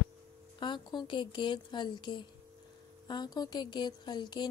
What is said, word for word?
आँखों के गिर्द हल्के, आँखों के गिर्द हल्के